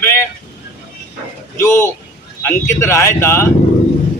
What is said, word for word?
में जो अंकित राय था